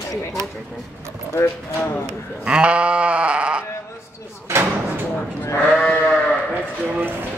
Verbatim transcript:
See my hands right there? But, uh, yeah, let's just keep this one, man. Thanks, gentlemen.